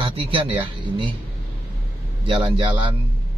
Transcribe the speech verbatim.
Perhatikan ya, ini jalan-jalan